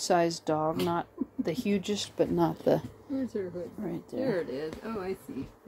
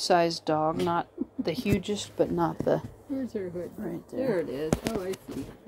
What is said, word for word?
Sized dog, not the hugest, but not the... Where's her head? Right there. There it is. Oh, I see.